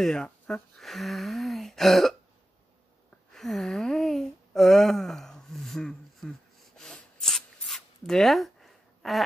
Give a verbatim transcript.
呀，嗨，嗨，呃，对呀，哎。